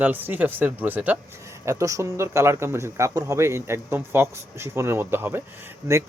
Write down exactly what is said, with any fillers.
sleeve এফসের dress, এটা এত সুন্দর কালার কম্বিনেশন, কাপড় হবে একদম ফক্স শিফনের মধ্যে হবে, নেক